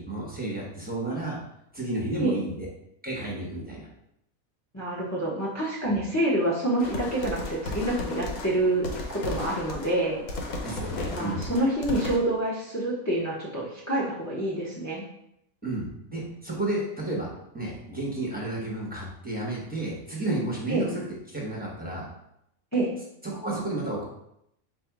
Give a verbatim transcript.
もうセールやってそうなら、次の日でもいいんで、一回買いに行くみたいな。なるほど。まあ確かにセールはその日だけじゃなくて次の日もやってることもあるので、まあ、その日に衝動買いするっていうのはちょっと控えた方がいいですね。うん。で、そこで例えばね、現金あれだけ分買ってやめて、次の日もしめんどくさくて行きたくなかったら、ええ、そこはそこでまた